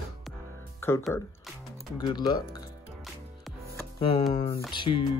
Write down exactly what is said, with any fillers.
code card. Good luck. One, two,